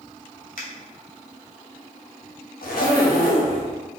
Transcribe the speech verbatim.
(no speech)